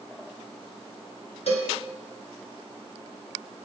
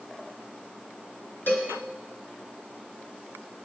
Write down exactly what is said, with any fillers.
(no speech)